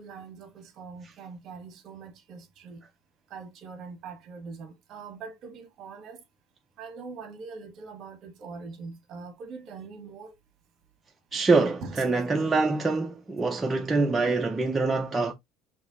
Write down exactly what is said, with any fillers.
lines of a song can carry so much history, culture, and patriotism. Uh, but to be honest, I know only a little about its origins. Uh, could you tell me more? Sure, the National Anthem was written by Rabindranath Tagore